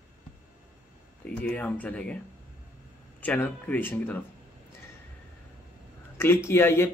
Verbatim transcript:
तो ये हम चले गए चैनल क्रिएशन की तरफ, क्लिक किया, ये